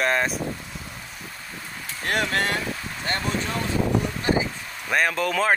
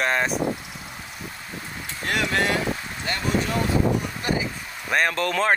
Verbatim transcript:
Guys. Yeah, man. Lambo Jones pulled back. Lambo Martin.